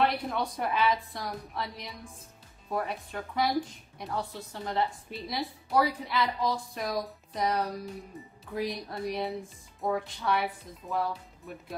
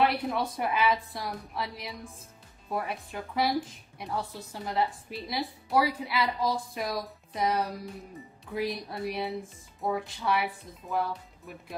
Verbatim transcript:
Or you can also add some onions for extra crunch and also some of that sweetness. Or you can add also some green onions or chives as well, would go.